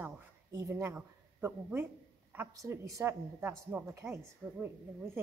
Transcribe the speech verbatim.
even now. But we're absolutely certain that that's not the case. We, we, we think